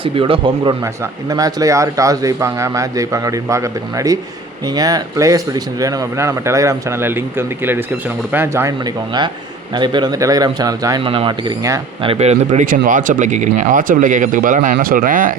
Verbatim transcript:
சிபியோட home ground match தான். இந்த மேட்ச்சில் யார் டாஸ் ஜெயிப்பாங்க, மேட்ச் ஜெயிப்பாங்க அப்படின்னு பார்க்கறதுக்கு முன்னாடி நீங்கள் பிளேயர்ஸ் ப்ரெடிக்ஷன்ஸ் வேணும் அப்படின்னா நம்ம டெலிகிராம் சேனலில் லிங்க் வந்து கீழே டிஸ்கிரிப்ஷனில் கொடுப்பேன், ஜாயின் பண்ணிக்கோங்க. நிறைய பேர் வந்து டெலிகிராம் சேனல் ஜாயின் பண்ண மாட்டேங்கிறீங்க, நிறைய பேர் வந்து ப்ரெடிக்ஷன் வாட்ஸ்அப்பில் கேட்குறீங்க. வாட்ஸ்அப்பில் கேட்கறதுக்கு பதிலாக நான் என்ன சொல்கிறேன்,